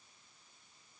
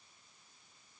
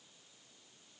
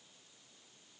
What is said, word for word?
(no speech)